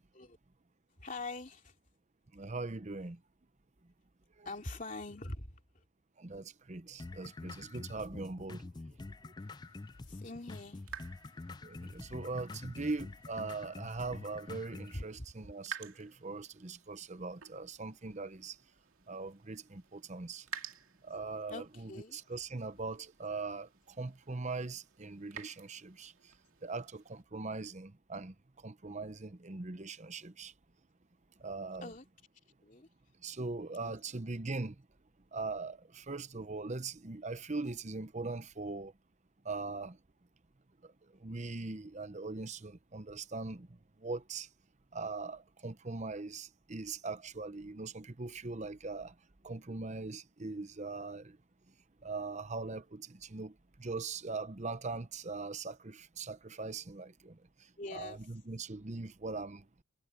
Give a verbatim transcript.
Hi, Uh, How are you doing? I'm fine. And that's great. That's great. It's good to have you on board. Same here. Okay, so uh, today uh, I have a very interesting uh, subject for us to discuss about uh, something that is uh, of great importance. Uh, we'll be Okay. discussing about uh, compromise in relationships, the act of compromising and compromising in relationships. Uh, Okay. So, uh, to begin, uh, first of all, let's. I feel it is important for uh, we and the audience to understand what uh, compromise is actually. You know, some people feel like uh, compromise is uh, uh, how will I put it? You know, just uh, blatant uh, sacri- sacrificing. Like, you know, uh, I'm just Yes. going to leave what I'm